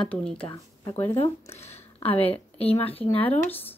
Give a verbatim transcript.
túnica, ¿de acuerdo? A ver, imaginaros